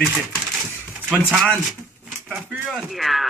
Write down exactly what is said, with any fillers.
Bitte. Spontan. Verführen. Ja.